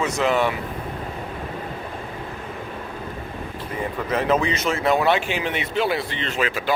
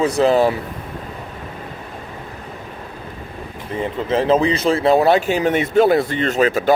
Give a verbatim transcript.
was um the no we usually now when I came in these buildings, they're usually at the